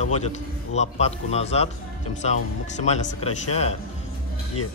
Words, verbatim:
Заводит лопатку назад, тем самым максимально сокращая и